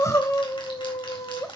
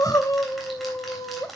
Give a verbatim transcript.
(no speech)